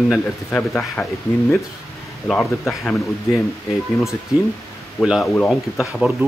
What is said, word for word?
قلنا الارتفاع بتاعها اتنين متر، العرض بتاعها من قدام اتنين وستين، والعمق بتاعها برضو